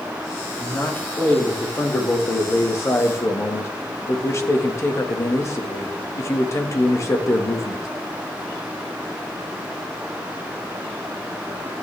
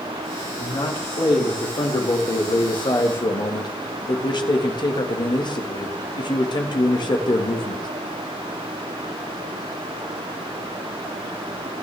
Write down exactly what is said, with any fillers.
not play with the thunderbolt that would lay aside for a moment, but which they can take up again instantly if you attempt to intercept their movement.